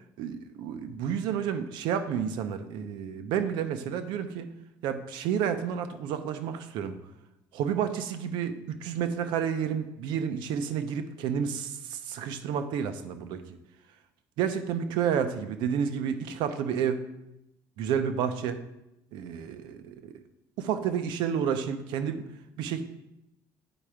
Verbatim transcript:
Bu yüzden hocam şey yapmıyor insanlar. Ben bile mesela diyorum ki ya şehir hayatından artık uzaklaşmak istiyorum. Hobi bahçesi gibi üç yüz metrekare yerin bir yerin içerisine girip kendimi sıkıştırmak değil aslında buradaki. Gerçekten bir köy hayatı gibi. Dediğiniz gibi iki katlı bir ev, güzel bir bahçe, e, ufak tefek işlerle uğraşayım, kendim bir şey